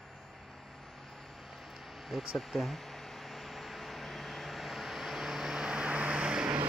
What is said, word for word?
देख सकते हैं।